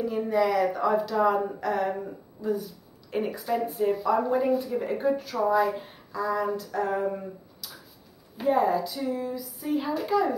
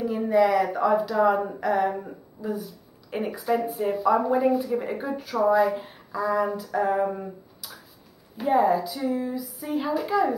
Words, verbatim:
in there that I've done um, was inexpensive. I'm willing to give it a good try and um, yeah, to see how it goes.